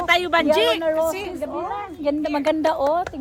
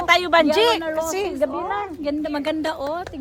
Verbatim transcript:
tayo, Banji. Kasi, oh, ganda, maganda, oh.